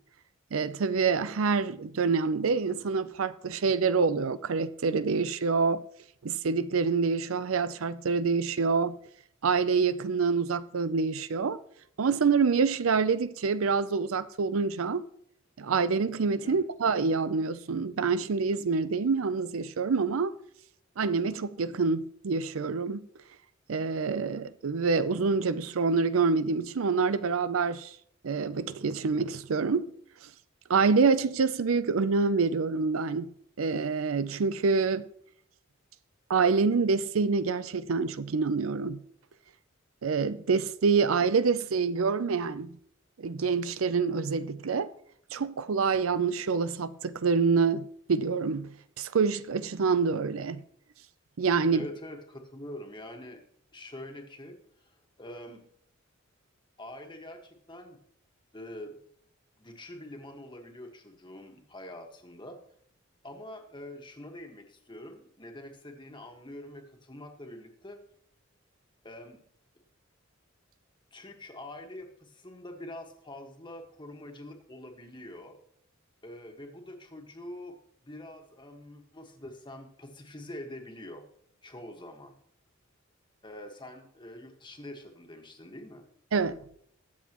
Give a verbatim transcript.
Eee, tabii her dönemde insanın farklı şeyleri oluyor. Karakteri değişiyor, istediklerin değişiyor, hayat şartları değişiyor, aileye yakınlığın, uzaklığın değişiyor. Ama sanırım yaş ilerledikçe biraz da uzakta olunca ailenin kıymetini daha iyi anlıyorsun. Ben şimdi İzmir'deyim, yalnız yaşıyorum ama anneme çok yakın yaşıyorum. Eee, ve uzunca bir süre onları görmediğim için onlarla beraber eee, vakit geçirmek istiyorum. Aileye açıkçası büyük önem veriyorum ben. Eee, çünkü ailenin desteğine gerçekten çok inanıyorum. Eee, desteği, aile desteği görmeyen gençlerin özellikle çok kolay yanlış yola saptıklarını biliyorum. Psikolojik açıdan da öyle. Yani Evet, evet, katılıyorum. Yani şöyle ki, em, aile gerçekten e, güçlü bir liman olabiliyor çocuğun hayatında. Ama e, şuna değinmek istiyorum. Ne demek istediğini anlıyorum ve katılmakla birlikte em, Türk aile yapısında biraz fazla korumacılık olabiliyor. Ee, ve bu da çocuğu biraz em, nasıl desem pasifize edebiliyor çoğu zaman. Ee, sen e, yurt dışında yaşadın demiştin değil mi? evet.